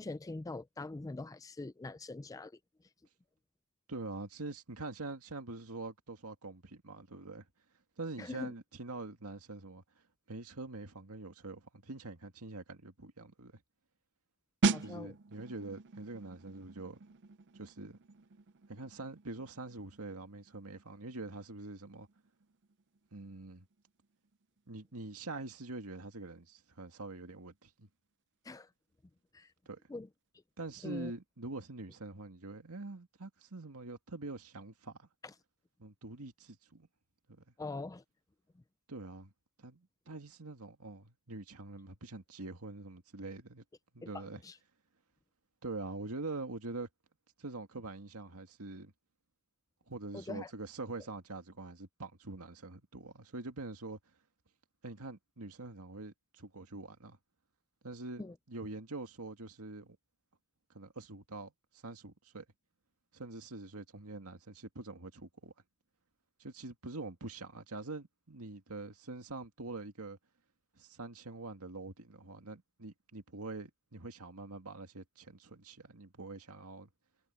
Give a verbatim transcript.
前听到大部分都还是男生家里。对啊，其实你看现在现在不是说都说要公平嘛，对不对？但是你现在听到男生什么没车没房跟有车有房，听起来你看听起来感觉不一样，对不对？就是你会觉得你这个男生是不是就就是你看三，比如说三十五岁然后没车没房，你会觉得他是不是什么？嗯，你你下意识就会觉得他这个人可能稍微有点问题。对，但是如果是女生的话，你就会哎呀，他是什么有特别有想法，嗯，独立自主，对不对？哦，对啊，他他一定是那种哦女强人嘛，不想结婚什么之类的，对不对？对啊，我觉得我觉得这种刻板印象还是，或者是说这个社会上的价值观还是绑住男生很多啊，所以就变成说，哎，你看女生很常会出国去玩啊。但是有研究说，就是可能二十五到三十五岁，甚至四十岁中间的男生，其实不怎么会出国玩。就其实不是我们不想啊，假设你的身上多了一个三千万的 loading 的话，那你你不会，你会想要慢慢把那些钱存起来，你不会想要